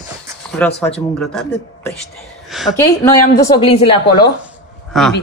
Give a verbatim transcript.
Vreau să facem un grătar de pește. Ok? Noi am dus oglinzile acolo. Ah.